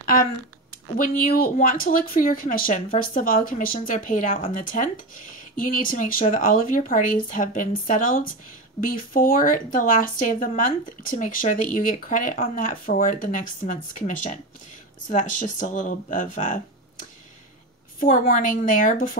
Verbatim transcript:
Um, when you want to look for your commission, first of all, commissions are paid out on the tenth. You need to make sure that all of your parties have been settled before the last day of the month to make sure that you get credit on that for the next month's commission. So that's just a little of uh, forewarning there before